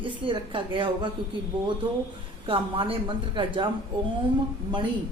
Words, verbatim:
इसलिए रखा गया होगा क्योंकि बोधो का माने मंत्र का जाप ओम मणि